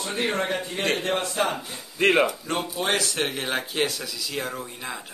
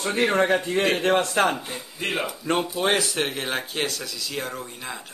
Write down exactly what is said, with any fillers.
Posso dire una cattiveria sì. devastante? Dillo. Non può essere che la Chiesa si sia rovinata.